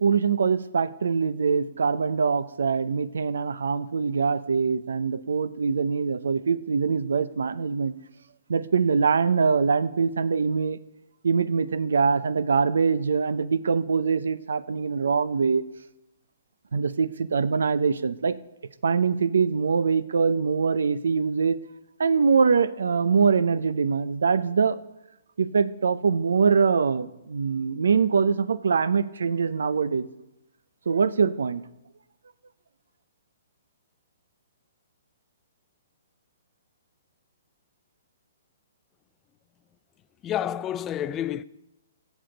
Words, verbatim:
Pollution causes factory releases, carbon dioxide, methane, and harmful gases. And the fourth reason is, uh, sorry, fifth reason is waste management. That's been the land, uh, landfills, and the emit, emit methane gas, and the garbage, uh, and the decomposes. It's happening in a wrong way. And the sixth is urbanizations, like expanding cities, more vehicles, more A C usage, and more uh, more energy demands. That's the effect of a more uh, mm, main causes of a climate changes nowadays. So, what's your point? Yeah, of course, I agree with